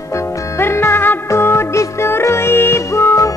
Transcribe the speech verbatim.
Pernah aku disuruh ibu